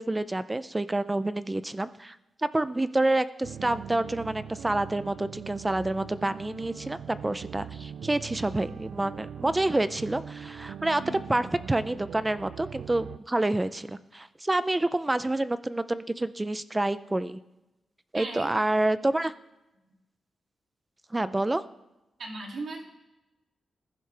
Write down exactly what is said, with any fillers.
ফুলে যাবে। সো এই কারণে ওভেনে দিয়েছিলাম। তারপর ভিতরের একটা স্টাফ দেওয়ার জন্য মানে একটা সালাদের মতো, চিকেন সালাদের মতো বানিয়ে নিয়েছিলাম। তারপর সেটা খেয়েছি সবাই, মানে মজাই হয়েছিল। মানে অতটা পারফেক্ট হয়নি দোকানের মতো, কিন্তু ভালোই হয়েছিল। তো আমি এরকম মাঝে মাঝে নতুন নতুন কিছু জিনিস ট্রাই করি। এই হ্যাঁ তো। এই আর তোমার? হ্যাঁ, বলো। হ্যাঁ, মাঝে মাঝে